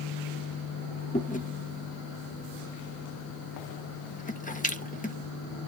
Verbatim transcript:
(no speech)